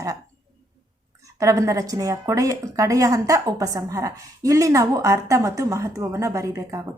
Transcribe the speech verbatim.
ಪ್ರಬಂಧ ರಚನೆಯ ಕೊಡೆಯ ಕಡೆಯ ಹಂತ ಉಪಸಂಹಾರ. ಇಲ್ಲಿ ನಾವು ಅರ್ಥ ಮತ್ತು ಮಹತ್ವವನ್ನು ಬರಿಬೇಕಾಗುತ್ತೆ.